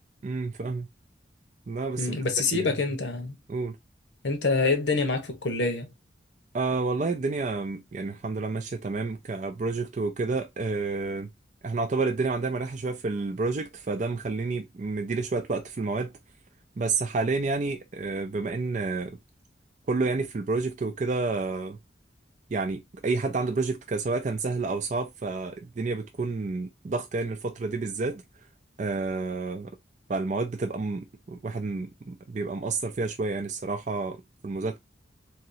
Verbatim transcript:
امم فاهم. لا بس مم، بس محتاجة سيبك يعني. انت، قول. انت ايه الدنيا معاك في الكلية؟ آه والله الدنيا يعني الحمد لله ماشية تمام كبروجكت وكده. آه احنا اعتبر الدنيا عندنا مريحة شوية في البروجكت، فده مخليني مديلي شوية وقت في المواد. بس حاليا يعني آه بما ان آه، كله يعني في البروجكت وكده، آه، يعني اي حد عنده بروجكت سواء كان سهل او صعب، فالدنيا بتكون ضغط يعني الفترة دي بالذات. آه فالمواد بتبقى م... واحد م- بيبقى مقصر فيها شوية يعني الصراحة في المذاكرة.